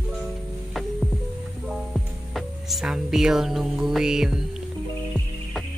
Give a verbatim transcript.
sambil nungguin